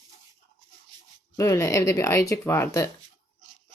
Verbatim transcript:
Böyle evde bir ayıcık vardı.